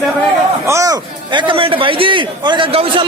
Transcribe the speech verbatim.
ਓ ਇੱਕ ਮਿੰਟ ਬਾਈ ਜੀ, ਉਹ ਗਊਸ਼ਾਲਾ